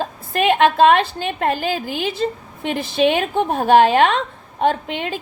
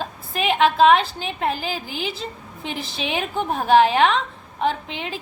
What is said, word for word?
से आकाश ने पहले रीछ फिर शेर को भगाया और पेड़